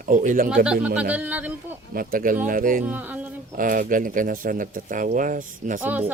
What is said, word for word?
O ilang Mata gabi mo na? Matagal na rin po. Matagal oh, na rin. Po, ano rin po. Uh, galing ka na sa nagtatawas, nasubukan. Oh,